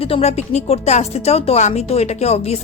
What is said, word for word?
যদি তোমরা পিকনিক করতে আসতে চাও তো আমি তো এটাকে অবভিয়াস